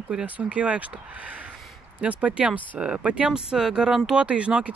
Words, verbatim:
kurie sunkiai vaikšto. Nes patiems, patiems garantuotai, žinokit,